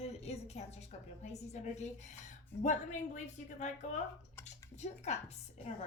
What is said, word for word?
It is a Cancer, Scorpio, Pisces energy. What limiting beliefs you can let go of? Two of Cups in reverse.